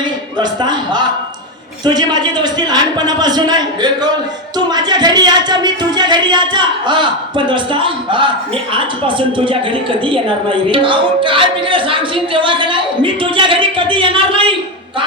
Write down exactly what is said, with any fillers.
दोस्ता तुझी माझी दोस्ती लहानपणापासून आहे. तू माझ्या घरी यायचा, मी तुझ्या घरी यायचा. पण दोस्ता मी आजपासून तुझ्या घरी कधी येणार नाही रे. काय बिने सांगशील तेव्हा काय मी तुझ्या घरी कधी येणार नाही.